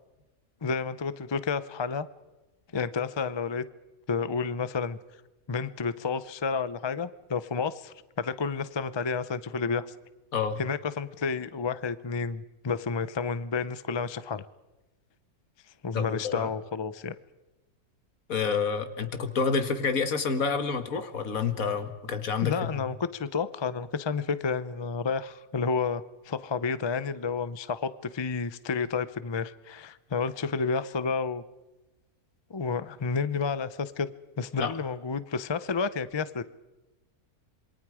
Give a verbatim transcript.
زي ما انت كنت بتقول كده في حالها. يعني انت مثلا لو لقيت، تقول مثلا بنت بتصوت في الشارع ولا حاجة، لو في مصر هتلاقي كل الناس لمت عليها مثلا تشوف اللي بيحصل. اه. هناك مثلا ممكن تلاقي واحد اتنين بس هما يتلموا، باقي الناس كلها ماشية في حالها، طب وماليش دعوة وخلاص يعني. آه، انت كنت واخد الفكرة دي اساسا بقى قبل ما تروح، ولا انت ما كانش عندك لا أنا فكرة؟ ما كنتش متوقع، أنا ما كانش عندي فكرة يعني. أنا رايح اللي هو صفحة بيضة يعني، اللي هو مش هحط فيه ستيريوتايب في دماغي. أنا قلت شوف اللي بيحصل بقى و... ونبني بقى على أساس كده. بس ده اللي لا. موجود، بس في نفس الوقت يعني في ناس